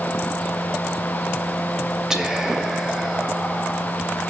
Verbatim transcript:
down.